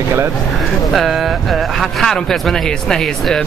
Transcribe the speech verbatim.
Hát három percben nehéz, nehéz